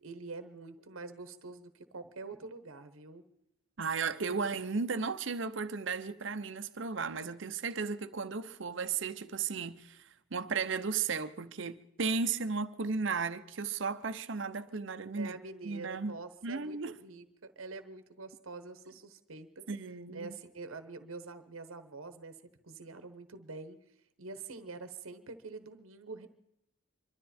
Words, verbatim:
Ele é muito mais gostoso do que qualquer outro lugar, viu? Ah, eu, eu ainda não tive a oportunidade de ir para Minas provar, mas eu tenho certeza que quando eu for vai ser tipo assim, uma prévia do céu, porque pense numa culinária que eu sou apaixonada da culinária É a mineira, mineira. nossa, é muito Hum, rica, ela é muito gostosa, eu sou suspeita, né? sim. Assim, eu- a minha- meus, a- minhas avós, né, sempre cozinharam muito bem. E assim, era sempre aquele domingo